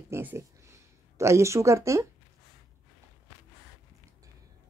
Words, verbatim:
इसे। तो आइए शुरू करते हैं।